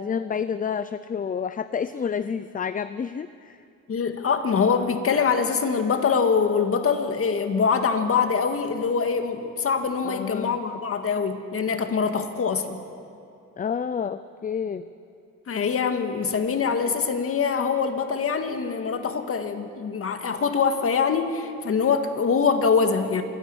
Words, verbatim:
مدينة بعيدة ده شكله حتى اسمه لذيذ عجبني. ل- اه ما هو بيتكلم على اساس ان البطله والبطل إيه، بعاد عن بعض قوي، اللي هو ايه صعب ان هم يتجمعوا مع بعض قوي لانها كانت مرات اخوه اصلا. اه اوكي. فهي مسميني على اساس ان هي هو البطل، يعني ان مرات اخوه ك- مع- اخوه توفى يعني، فان هو ك- وهو اتجوزها يعني.